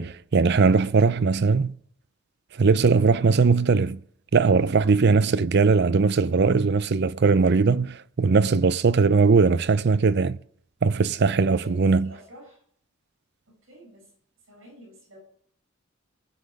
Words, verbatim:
يعني احنا هنروح فرح مثلا، فلبس الافراح مثلا مختلف. لا، هو الافراح دي فيها نفس الرجاله اللي عندهم نفس الغرائز ونفس الافكار المريضه ونفس البساطه هتبقى موجوده، مفيش حاجه اسمها كده يعني. او في الساحل او في في الجونه. الافراح. اوكي بس ثواني، بس لو